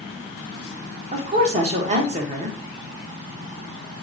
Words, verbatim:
Of course I shall answer her.